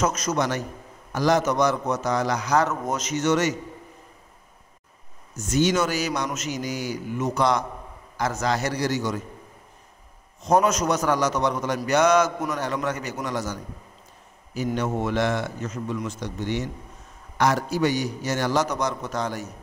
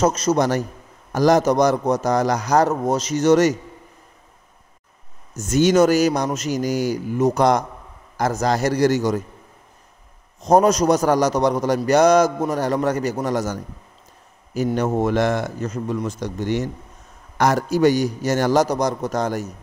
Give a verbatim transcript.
टक शो बानाय আল্লাহ তবারক ওয়া তাআলা হার ওয়াশিজরে জিনরে মানুষিনে লোকা আর জাহেরগিরি করে খন সুবাসর আল্লাহ তবারক ওয়া তাআলা বিয়াক গুণের আলম রাখি বেগুন আল্লাহ জানে ইন্নাহু লা ইউহিব্বুল মুস্তাকবিরিন আর ইবাই ইয়ানি আল্লাহ তবারক ওয়া তাআলা